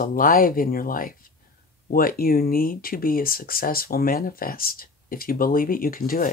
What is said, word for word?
alive in your life. What you need to be is successful manifest. If you believe it, you can do it.